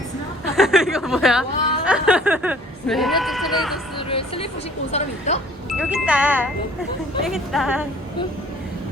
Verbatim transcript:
이거 뭐야? 베네트 트레이더스를 슬리퍼 신고 온 사람이 있다? 여기 있다. 여기 있다.